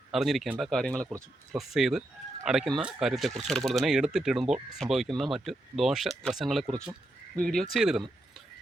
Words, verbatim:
അറിഞ്ഞിരിക്കേണ്ട കാര്യങ്ങളെക്കുറിച്ചും പ്രസ് ചെയ്ത് അടയ്ക്കുന്ന കാര്യത്തെക്കുറിച്ചും അതുപോലെ തന്നെ എടുത്തിട്ടിടുമ്പോൾ സംഭവിക്കുന്ന മറ്റ് ദോഷവശങ്ങളെക്കുറിച്ചും വീഡിയോ ചെയ്തിരുന്നു.